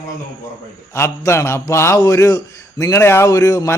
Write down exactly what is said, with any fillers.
അതാണ് അപ്പോൾ ആ ഒരു നിങ്ങളുടെ ആ ഒരു